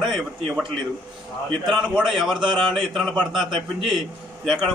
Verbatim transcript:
ఇవ్వట్లేదు. విత్తనాలు కూడా ఎవరి ద్వారా విత్తనాలు పడుతున్నారు తప్పించి ఎక్కడ